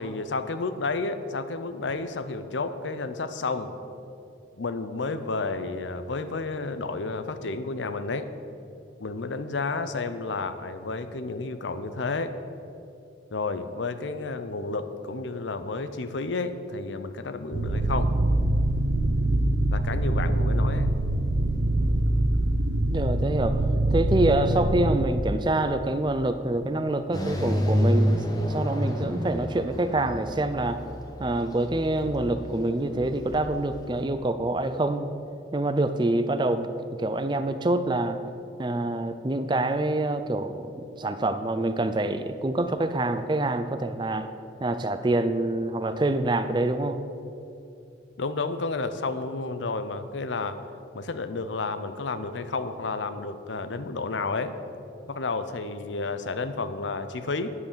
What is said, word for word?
Thì sau cái bước đấy, sau cái bước đấy, sau khi chốt cái danh sách xong, mình mới về với với đội phát triển của nhà mình ấy, mình mới đánh giá xem là với cái những yêu cầu như thế, rồi với cái nguồn lực cũng như là với chi phí ấy, thì mình có đáp ứng được hay không, là cả như bạn vừa mới nói ấy. Rồi, tôi hiểu. Thế thì uh, sau khi mà mình kiểm tra được cái nguồn lực, rồi cái năng lực các thứ của của mình, sau đó mình vẫn phải nói chuyện với khách hàng để xem là uh, với cái nguồn lực của mình như thế thì có đáp ứng được uh, yêu cầu của họ hay không. Nhưng mà được thì bắt đầu kiểu anh em mới chốt là uh, những cái uh, kiểu sản phẩm mà mình cần phải cung cấp cho khách hàng, khách hàng có thể là, là trả tiền hoặc là thuê mình làm cái đấy, đúng không? Đúng đúng, có nghĩa là xong rồi mà cái là mình xác định được là mình có làm được hay không, hoặc là làm được đến mức độ nào ấy, bắt đầu thì sẽ đến phần là chi phí.